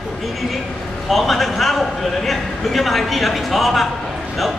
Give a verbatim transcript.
นี่นี่นี่ท้องมาตั้งห้าหกเดือนแล้วเนี่ยมึงจะมาให้พี่รับผิดชอบอ่ะแล้ว